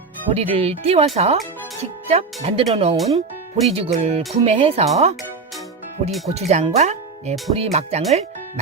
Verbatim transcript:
보리를 띄워서 직접 만들어 놓은 보리죽을 구매해서 보리 고추장과 네, 보리 막장을